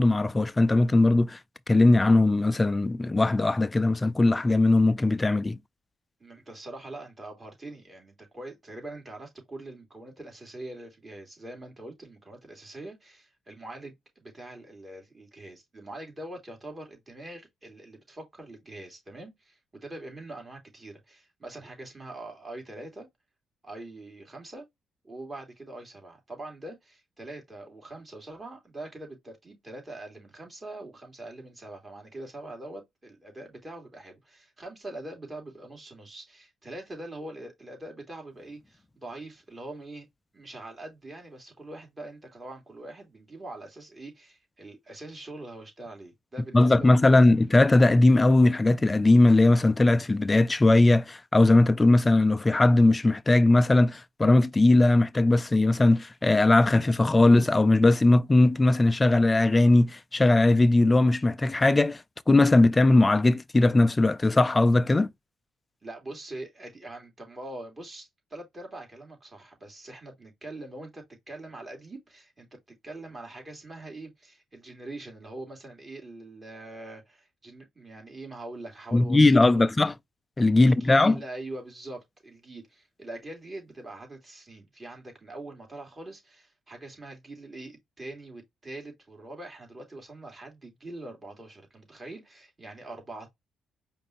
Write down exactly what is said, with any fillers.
ما اعرفهاش، فانت ممكن برضو تكلمني عنهم مثلا واحده واحده كده، مثلا كل حاجه منهم ممكن بتعمل ايه؟ انت الصراحه لا، انت ابهرتني يعني. انت كويس تقريبا، انت عرفت كل المكونات الاساسيه اللي في الجهاز. زي ما انت قلت المكونات الاساسيه، المعالج بتاع ال- ال- الجهاز. المعالج دوت يعتبر الدماغ ال- اللي بتفكر للجهاز، تمام. وده بيبقى منه انواع كتيره. مثلا حاجه اسمها اي ثلاثة، اي خمسة، وبعد كده اي سبعة. طبعا ده تلاتة وخمسة وسبعة ده كده بالترتيب، تلاتة اقل من خمسة وخمسة اقل من سبعة، فمعنى كده سبعة دوت الاداء بتاعه بيبقى حلو. خمسة الاداء بتاعه بيبقى نص نص. تلاتة ده اللي هو الأ- الاداء بتاعه بيبقى ايه، ضعيف، اللي هو ايه، مش على قد يعني. بس كل واحد بقى، انت طبعا كل واحد بنجيبه على اساس ايه، الاساس الشغل اللي هو اشتغل عليه. ده قصدك بالنسبة مثلا للجهاز. التلاتة ده قديم قوي، الحاجات القديمة اللي هي مثلا طلعت في البدايات شوية، أو زي ما أنت بتقول مثلا لو في حد مش محتاج مثلا برامج تقيلة، محتاج بس مثلا آه، ألعاب خفيفة خالص، أو مش بس ممكن ممكن مثلا يشغل على أغاني، يشغل على فيديو، اللي هو مش محتاج حاجة تكون مثلا بتعمل معالجات كتيرة في نفس الوقت، صح قصدك كده؟ لا بص، ادي يعني، طب ما هو بص، تلات ارباع كلامك صح، بس احنا بنتكلم، لو انت بتتكلم على القديم، انت بتتكلم على حاجه اسمها ايه، الجنريشن، اللي هو مثلا ايه ال جن- يعني ايه، ما هقول لك، هحاول الجيل اوصلها قصدك، لك. صح؟ الجيل الجيل، بتاعه. ايوه بالظبط، الجيل. الاجيال ديت بتبقى عدد السنين. في عندك من اول ما طلع خالص حاجه اسمها الجيل الايه التاني والتالت والرابع. احنا دلوقتي وصلنا لحد الجيل ال اربعتاشر، انت متخيل؟ يعني اربعة